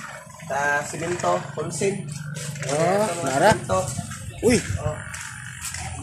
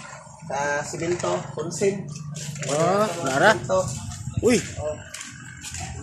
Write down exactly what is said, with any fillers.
Sa simento, punsin. Oh, nara. Uy. Oh.